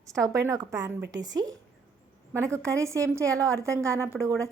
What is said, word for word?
stove పైన ఒక pan పెట్టేసి మనకు కర్రీస్ ఏం చేయాలో అర్థం కానప్పుడు కూడా